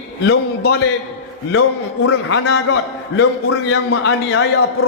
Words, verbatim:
long boleh long urang hanagot long urang yang menganiaya